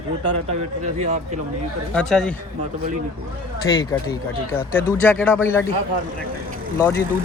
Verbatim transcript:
ਰੋਟਾ ਰਟਾ waiter ਅਸੀਂ ਆਪ ਚਲਾਉਣੇ ਆ ਘਰੇ। ਅੱਛਾ ਜੀ, ਮਤਲਬ ਵਾਲੀ ਨਹੀਂ। ਠੀਕ ਆ ਠੀਕ ਆ ਠੀਕ ਆ। ਤੇ ਦੂਜਾ ਕਿਹੜਾ ਬਾਈ ਲਾਡੀ? ਆ ਫਾਰਮ ਟਰੈਕ। ਲਓ ਜੀ।